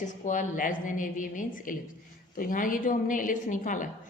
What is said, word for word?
Square less than A B means ellipse. तो यहाँ ये जो हमने एलिप्स निकाला